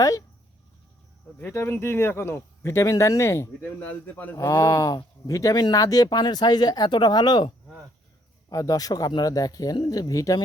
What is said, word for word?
ভাই ভিটামিন দিইনি এখনো। ভিটামিন দেননি? ভিটামিন না দিতে পানের সাইজ ভিটামিন না দিয়ে পানের সাইজ এতটা ভালো। হ্যাঁ। আর দর্শক আপনারা দেখেন যে ভিটামিন